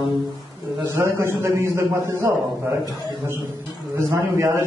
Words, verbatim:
Że Kościół tego nie zdogmatyzował, tak? W wyznaniu wiary